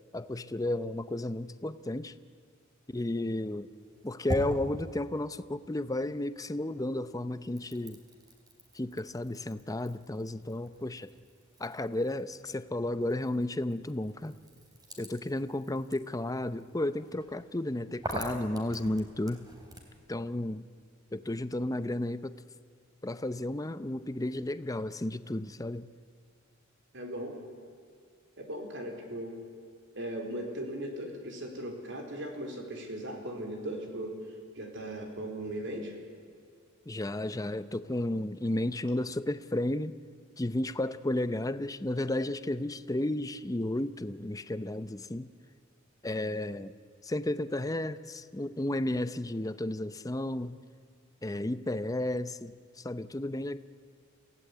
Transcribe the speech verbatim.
A postura é uma coisa muito importante e porque ao longo do tempo o nosso corpo ele vai meio que se moldando a forma que a gente fica, sabe, sentado e tal. Então, poxa, a cadeira, isso que você falou agora realmente é muito bom, cara. Eu tô querendo comprar um teclado. Pô, eu tenho que trocar tudo, né? Teclado, mouse, monitor. Então, eu tô juntando uma grana aí pra, pra fazer uma, um upgrade legal, assim, de tudo, sabe? É bom, é bom, cara. Tipo, é, uma, teu monitor, tu precisa trocar. Tu já começou a pesquisar por monitor? Tipo, já tá com algum em mente? Já, já, eu tô com em mente um da Super Frame de vinte e quatro polegadas. Na verdade, acho que é vinte e três e oito, uns quebrados assim. É cento e oitenta Hz, um um ms de atualização, é, I P S, sabe? Tudo bem legal.